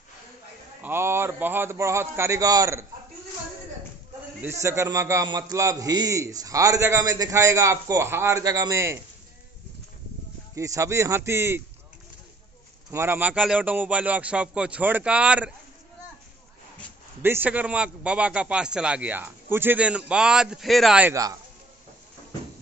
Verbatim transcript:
और बहुत बहुत कारीगर। विश्वकर्मा का मतलब ही हर जगह में दिखाएगा आपको, हर जगह में, कि सभी हाथी हमारा महाकाल ऑटोमोबाइल वर्कशॉप को छोड़कर विश्वकर्मा बाबा का पास चला गया। कुछ ही दिन बाद फिर आएगा।